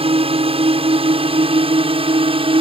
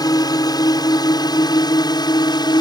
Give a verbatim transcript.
(no speech)